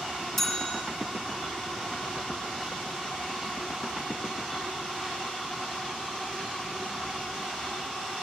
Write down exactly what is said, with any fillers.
(no speech)